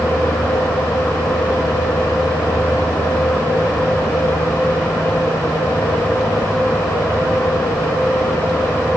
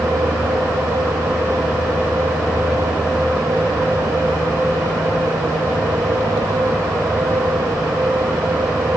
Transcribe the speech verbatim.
(no speech)